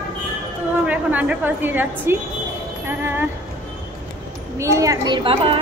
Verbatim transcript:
তো আমরা এখন আন্ডারপাস দিয়ে যাচ্ছি। মেয়ে আর মেয়ের বাবা